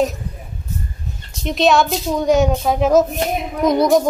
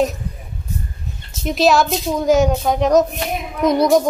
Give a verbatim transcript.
क्योंकि आप भी फूल दे रखा करो, फूलों का